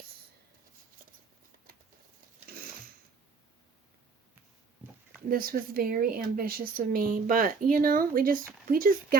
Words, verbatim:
This was very ambitious of me, but you know, we just we just got